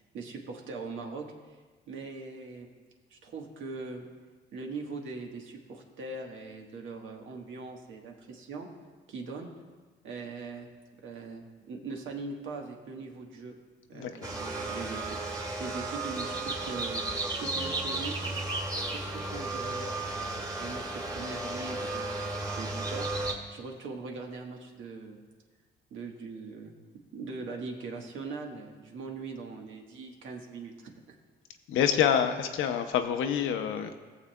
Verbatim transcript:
les supporters au Maroc, mais je trouve que le niveau des, des supporters et de leur ambiance et l'impression qu'ils donnent euh, euh, ne s'aligne pas avec le niveau de jeu. Euh, D'accord. Les, les équipes et les équipes que, que je me fais dans notre première année, je retourne regarder un match de, de, de, de la Ligue nationale, je m'ennuie dans les dix à quinze minutes. Mais est-ce qu'il y a un, est-ce qu'il y a un favori euh,